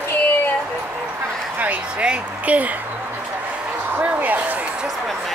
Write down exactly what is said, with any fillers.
Hazy. Good. Where are we up to? Just one now.